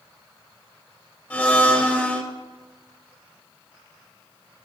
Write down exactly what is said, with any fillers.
(no speech)